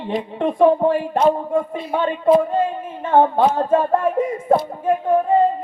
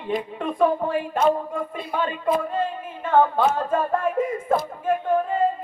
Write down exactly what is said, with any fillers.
একটু সময় দাও গো সিমার করে নিনা মাজাদাই সঙ্গে করে